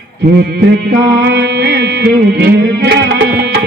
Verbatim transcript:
चुटकाने सुध जाए